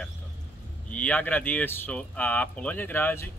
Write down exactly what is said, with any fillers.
E agradeço a Apolônia Grade